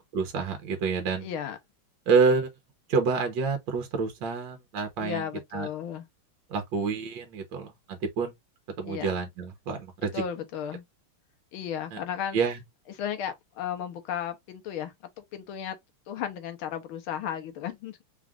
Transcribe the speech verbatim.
berusaha gitu ya dan, Iya. eee, coba aja terus-terusan apa Iya, yang kita betul. lakuin gitu loh, nanti pun ketemu Iya. jalannya kalau emang Betul rezeki betul. gitu. Iya, Nah, karena kan iya. istilahnya kayak, eee, membuka pintu ya, ketuk pintunya Tuhan dengan cara berusaha gitu kan.